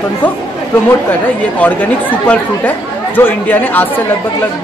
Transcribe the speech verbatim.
उनको प्रमोट कर रहे हैं। ये ऑर्गेनिक सुपर फ्रूट है जो इंडिया ने आज से लगभग लगभग